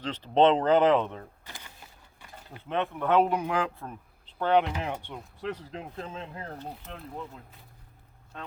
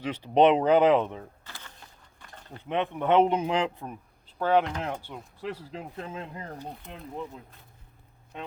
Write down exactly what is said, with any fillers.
just to blow right out of there. There's nothing to hold them up from sprouting out. So Sissy's going to come in here and we'll tell you what we